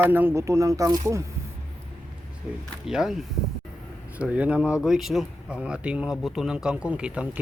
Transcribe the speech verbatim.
ng buto ng kangkong. So yan. So yan ang mga goiks, no, ang ating mga buto ng kangkong, kitang